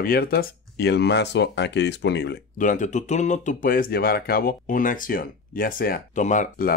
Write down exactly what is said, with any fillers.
abiertas y el mazo aquí disponible. Durante tu turno tú puedes llevar a cabo una acción, ya sea tomar la